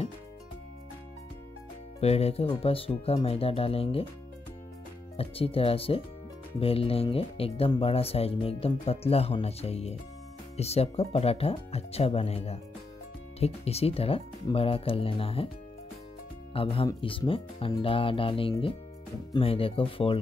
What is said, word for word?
पेड़े के ऊपर सूखा मैदा डालेंगे, अच्छी तरह से बेल लेंगे, एकदम बड़ा साइज में, एकदम पतला होना चाहिए, इससे आपका पराठा अच्छा बनेगा। ठीक इसी तरह बड़ा कर लेना है। अब हम इसमें अंडा डालेंगे, मैदे को फोल्ड